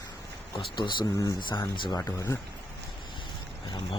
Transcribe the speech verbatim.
कस्तो सुनसान छ बाटोहरू र म